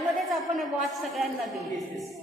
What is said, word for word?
मध्येच आपण वॉच सगळ्यांना देऊ.